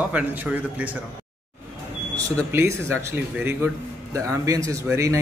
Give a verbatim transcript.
and I'll show you the place around. So the place is actually very good. The ambience is very nice.